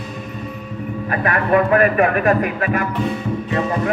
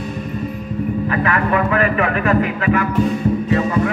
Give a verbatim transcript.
อาจารย์วนมาเลยจดลิขสิทธิ์นะครับเกี่ยวกับ